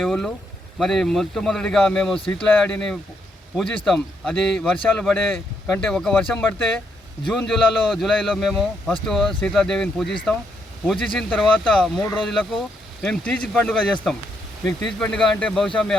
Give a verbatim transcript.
దేవుళ్ళు మరి మొట్టమొదటిగా మేము శీతలాయాడిని పూజిస్తాం. అది వర్షాలు పడే కంటే ఒక వర్షం పడితే జూన్ జూలైలో జూలైలో మేము ఫస్ట్ సీతాదేవిని పూజిస్తాం. పూజించిన తర్వాత మూడు రోజులకు మేము తీజి పండుగ చేస్తాం. మీకు తీజి పండుగ అంటే బహుశా